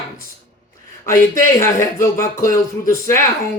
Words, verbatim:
Ayidei ha'hevel v'koil, through the sound